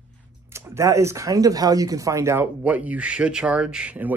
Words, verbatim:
that is kind of how you can find out what you should charge and what